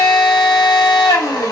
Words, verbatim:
(no speech)